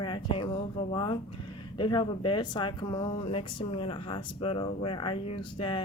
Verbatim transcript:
I can't move a while. They have a bedside commode next to me in a hospital where I use that